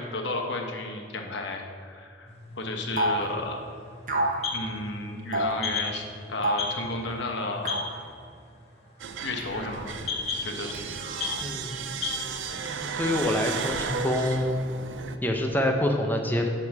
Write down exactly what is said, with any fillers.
得到了冠军奖牌，或者是嗯宇航员啊、呃、成功登上了月球什么的，觉得。对于我来说，成功也是在不同的阶